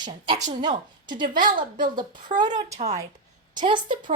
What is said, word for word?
Actually, no, to develop, build a prototype, test the